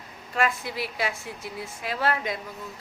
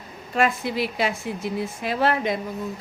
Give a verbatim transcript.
klasifikasi jenis hewan dan mengungkapkan